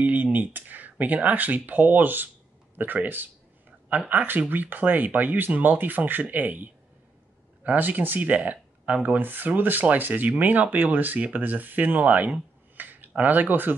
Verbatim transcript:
really neat. We can actually pause the trace and actually replay by using multifunction A. And as you can see there, I'm going through the slices. You may not be able to see it, but there's a thin line. And as I go through